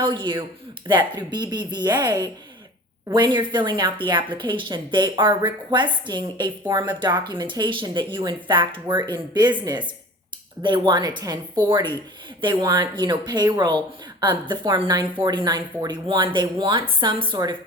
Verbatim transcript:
tell you that through B B V A, when you're filling out the application, they are requesting a form of documentation that you in fact were in business. They want a ten forty. They want, you know, payroll, um, the form nine forty, nine forty-one. They want some sort of